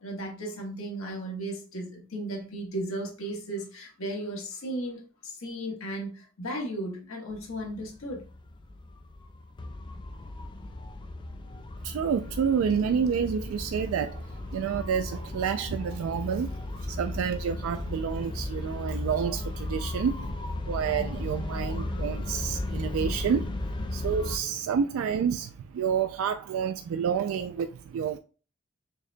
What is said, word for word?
You know, that is something I always des- think, that we deserve spaces where you're seen, seen, and valued, and also understood. True, true. In many ways, if you say that, you know, there's a clash in the normal. Sometimes your heart belongs, you know, and longs for tradition, while your mind wants innovation. So sometimes your heart wants belonging with your